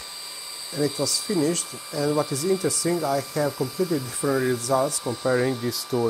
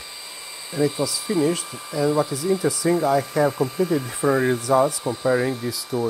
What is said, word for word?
and it was finished. And what is interesting, I have completely different results comparing these two